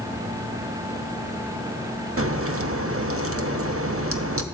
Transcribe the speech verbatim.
(no speech)